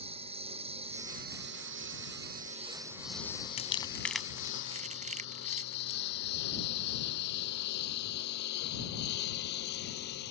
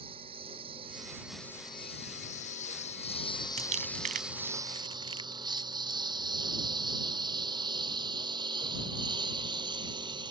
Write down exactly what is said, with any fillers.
(no speech)